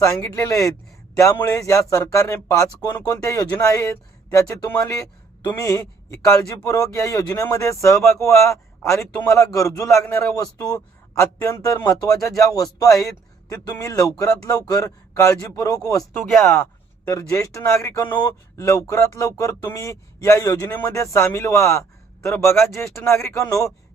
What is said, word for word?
सांगितलेले आहेत। त्यामुळे या सरकारने पाच कोणकोणत्या योजना आहेत त्याचे तुम्हाला तुम्ही काळजीपूर्वक या योजनेमध्ये सहभाग व्हा आणि तुम्हाला गरजू लागणाऱ्या वस्तू, अत्यंत महत्त्वाच्या ज्या वस्तू आहेत ते तुम्ही लवकरात लवकर काळजीपूर्वक वस्तू घ्या। तर ज्येष्ठ नागरिकांनो, लवकरात लवकर तुम्ही या योजनेमध्ये सामील व्हा। तर बघा ज्येष्ठ नागरिकांनो,